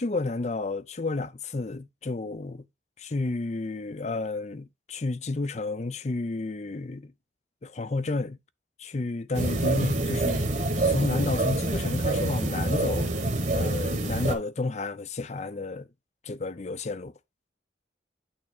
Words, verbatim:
去过南岛，去过两次，就去嗯去基督城，去皇后镇，去丹尼宫，就是从南岛从基督城开始往南走，呃，南岛的东海岸和西海岸的这个旅游线路。